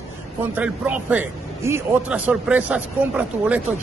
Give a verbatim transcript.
contra el profe y otras sorpresas. Compra tu boleto